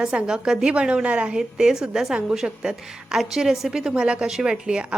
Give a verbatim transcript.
सांगा कधी बनवणार आहेत ते सुद्धा सांगू शकतात। आजची रेसिपी तुम्हाला कशी वाटली आहे